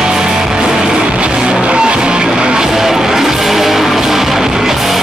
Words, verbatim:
(no speech)